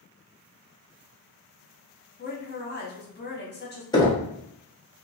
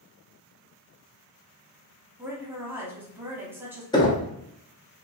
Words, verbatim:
For in her eyes was burning such a